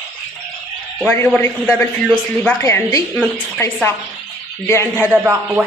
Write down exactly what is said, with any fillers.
وغادي نوريكم دابا الفلوس اللي باقي عندي من التفقيصه اللي عندها دابا